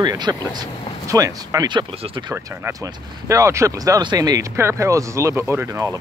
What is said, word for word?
Three are triplets. Twins. I mean, triplets is the correct term, not twins. They're all triplets. They're all the same age. Paraparallels is a little bit older than all of them.